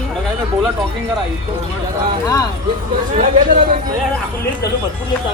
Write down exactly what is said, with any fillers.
बोला टॉकिंग करा.